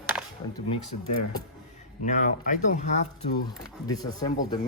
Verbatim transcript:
and to mix it there. Now I don't have to disassemble the